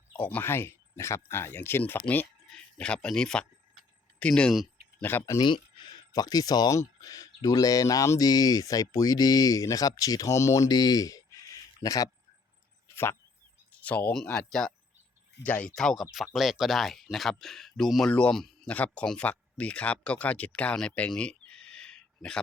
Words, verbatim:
ออกมาให้นะครับอ่าอย่างเช่นฝักนี้นะครับอันนี้ฝักที่หนึ่งนะครับอันนี้ฝักที่สองดูแลน้ำดีใส่ปุ๋ยดีนะครับฉีดฮอร์โมนดีนะครับฝักสองอาจจะใหญ่เท่ากับฝักแรกก็ได้นะครับดูมวลรวมนะครับของฝักดีครับเก้าเก้าเจ็ดเก้าในแปลงนี้นะครับ